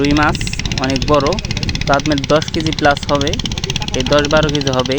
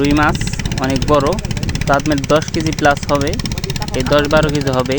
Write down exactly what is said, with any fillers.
রুই মাছ অনেক বড়, তার মানে দশ কেজি প্লাস হবে, এই দশ বারো কেজি হবে।